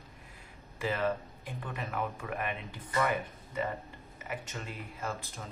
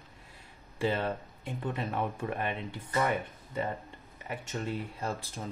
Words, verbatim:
the input and output identifier that actually helps to